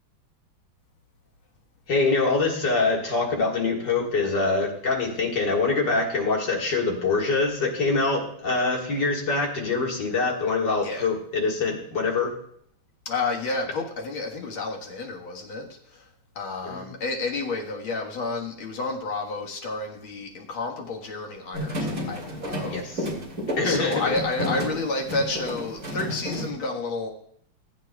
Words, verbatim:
Hey, you know, all this uh, talk about the new pope is uh, got me thinking. I want to go back and watch that show, The Borgias, that came out uh, a few years back. Did you ever see that? The one about Yeah. Pope Innocent, whatever? Uh, yeah, Pope. I think I think it was Alexander, wasn't it? Um, a- anyway, though, yeah, it was on it was on Bravo, starring the incomparable Jeremy Irons, who I love. Yes. So I, I I really like that show. Third season got a little